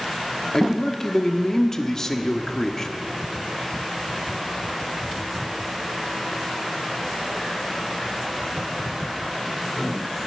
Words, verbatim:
I could not give any name to these singular creations.